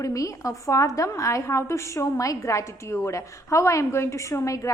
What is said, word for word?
me, uh, for them I have to show my gratitude. How I am going to show my gratitude?